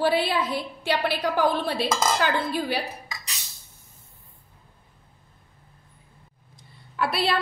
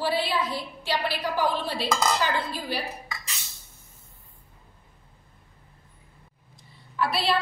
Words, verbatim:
वरई आहे ती आपण एका बाउलमध्ये काढून घेऊयात. आता या